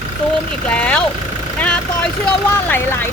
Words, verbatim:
ซูมอีกแล้วนะคะปอยเชื่อว่าหลายๆ